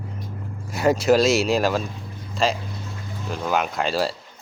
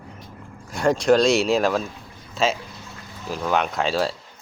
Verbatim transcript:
เชอรี่นี่แหละมันแทะมันวางไข่ด้วย